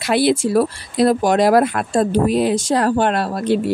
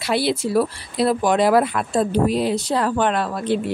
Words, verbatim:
খাইয়েছিল, কিন্তু পরে আবার হাতটা ধুয়ে এসে আবার আমাকে দিয়ে